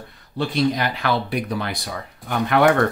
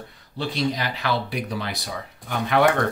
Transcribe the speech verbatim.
looking at how big the mice are. Um, however,